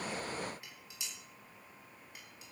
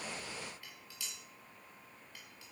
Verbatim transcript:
(no speech)